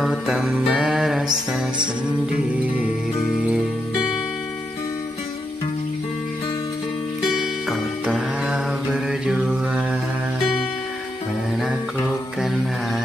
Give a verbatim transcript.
Kau tak merasa sendiri, kau tak berjuang menaklukkan hati.